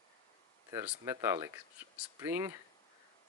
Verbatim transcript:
There's metallic spring